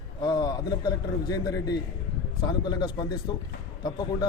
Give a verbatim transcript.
అదనపు కలెక్టర్ విజయేందర్ రెడ్డి సానుకూలంగా స్పందిస్తూ తప్పకుండా